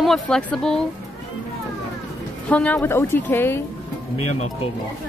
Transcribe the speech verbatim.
Somewhat flexible. Hung out with O T K. Me, I'm a football.